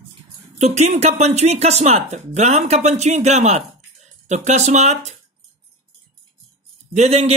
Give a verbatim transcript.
तो किम का पंचमी कस्मात, ग्राम का पंचमी ग्रामात, तो कस्मात दे देंगे